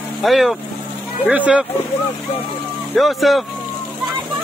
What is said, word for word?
Ayub, Yusuf, Yusuf.